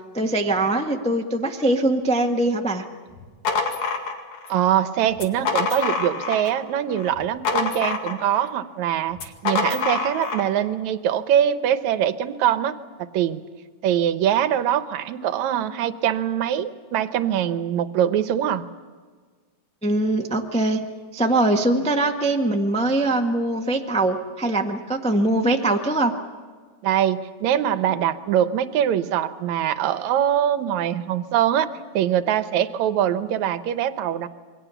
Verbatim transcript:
Từ Sài Gòn á thì tôi tôi bắt xe Phương Trang đi hả bà? Ờ, xe thì nó cũng có dịch vụ xe á, nó nhiều loại lắm, Phương Trang cũng có hoặc là nhiều hãng xe khác lắm, bà lên ngay chỗ cái vé xe rẻ chấm com á và tiền thì giá đâu đó khoảng cỡ ờ, hai trăm mấy, ba trăm ngàn một lượt đi xuống à. Ừ, ok. Xong rồi xuống tới đó cái mình mới ờ, mua vé tàu hay là mình có cần mua vé tàu trước không? Đây, nếu mà bà đặt được mấy cái resort mà ở ngoài Hòn Sơn á thì người ta sẽ cover luôn cho bà cái vé tàu đó.